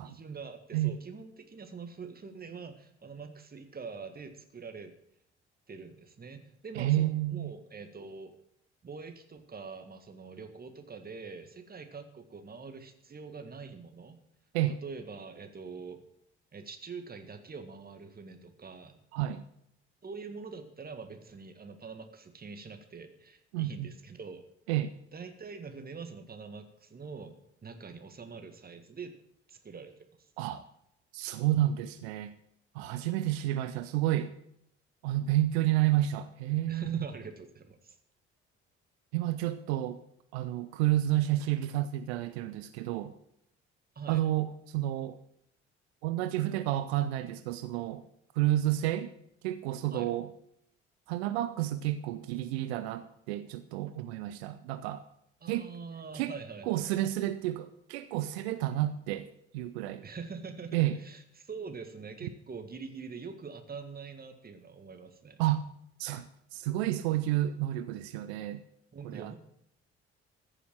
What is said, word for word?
基準があって、そう、基本的にはそのふ船はパナマックス以下で作られてるんですね。で、まあ、その、ええもう、えっと、貿易とか、まあ、その旅行とかで世界各国を回る必要がないもの、ええ例えば、えっと、え地中海だけを回る船とか、はい。そういうものだったら、まあ、別にあのパナマックス気にしなくてうん。いいんですけど、ええ。大体の船はそのパナマックスの中に収まるサイズで作られてます。あ、そうなんですね。あ初めて知りました。すごい、あの、勉強になりました。へえ。ありがとうございます。今ちょっと、あの、クルーズの写真見させていただいてるんですけど、あはい。の、その、同じ船かわかんないですが、その、クルーズ船、結構そはい。の、パナマックス結構ギリギリだなってちょっと思いました。なんか、あけ、あ、はいはいはい。結構スレスレっていうか、結構攻めたなっていうぐらい。ええ。そうですね。結構ギリギリでよく当たんないなっていうのは思いますね。あ、す、すごい操縦能力ですよね。これは。本当